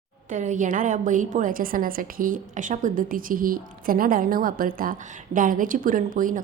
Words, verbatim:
तर येणाऱ्या बैलपोळ्याच्या सणासाठी अशा पद्धतीची ही चणा डाळ न वापरता डाळव्याची पुरणपोळी